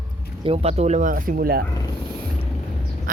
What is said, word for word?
yung patulang mga kasimula.